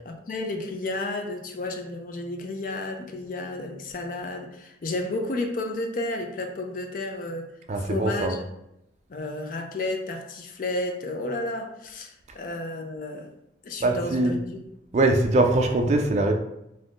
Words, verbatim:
Après, les grillades, tu vois, j'aime bien manger des grillades, grillades avec salade. J'aime beaucoup les pommes de terre, les plats de pommes de terre, euh, Ah, c'est bon fromage, ça. euh, raclette, tartiflette. euh, Oh là là. Euh, je suis Bah, dans une c'est... région. Ouais, si tu es en Franche-Comté, c'est la